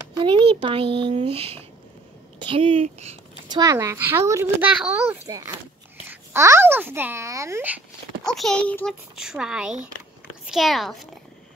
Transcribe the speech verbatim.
What are we buying? Can Twilight, how would we buy all of them? All of them? Okay, let's try. Let's get all of them.